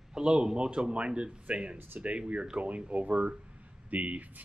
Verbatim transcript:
Hello, Moto-minded fans. Today we are going over the